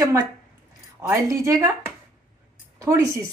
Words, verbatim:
चम्मच ऑयल लीजिएगा, थोड़ी सी